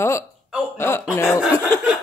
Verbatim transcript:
Oh. Oh, no. Oh, no.